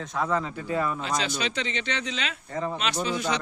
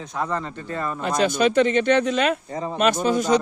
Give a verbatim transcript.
সাজান টেটিয়া না আচ্ছা ছয় তারিখে টেটিয়া দিলা মার্চ মাসে